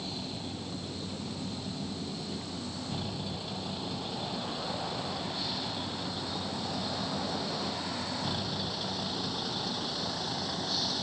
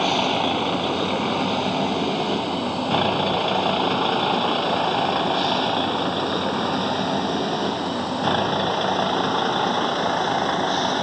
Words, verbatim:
(no speech)